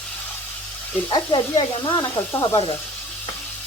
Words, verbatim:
الاكله دي يا جماعه انا اكلتها بره،